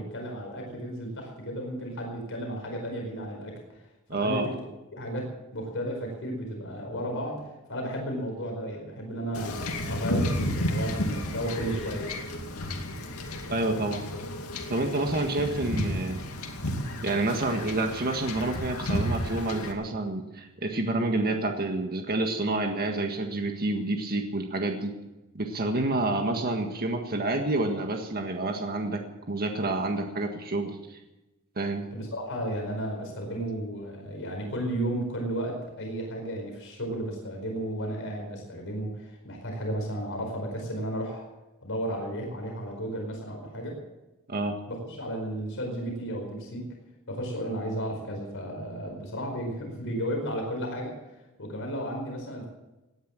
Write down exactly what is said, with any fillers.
نتكلم عن الاكل تنزل تحت كده، ممكن حد يتكلم عن حاجه تانيه بعيد عن الاكل. فممكن اه تكون في حاجات مختلفه كتير بتبقى ورا بعض. فانا بحب الموضوع ده، يعني بحب ان انا اغير المحتوى كل شويه. ايوه طبعا. طب انت مثلا شايف ان يعني مثلا اذا في مثلا برامج كده بتستخدمها في يومك، زي مثلا في برامج اللي هي بتاعت الذكاء الاصطناعي اللي هي زي شات جي بي تي وديب سيك والحاجات دي، بتستخدمها مثلا في يومك في العادي، ولا بس لما يبقى مثلا عندك مذاكرة، عندك حاجة في الشغل؟ فاهم؟ بصراحة يعني أنا بستخدمه آه، يعني كل يوم كل وقت، أي حاجة يعني في الشغل بستخدمه، وأنا قاعد بستخدمه. محتاج حاجة مثلا أعرفها، بكسل إن أنا أروح أدور عليه عليها على جوجل مثلا أو حاجة، اه. بخش على الشات جي بي تي أو ديب سيك، بخش أقول أنا عايز أعرف كذا، فبصراحة بيج- بيجاوبني على كل حاجة. وكمان لو عندي مثلا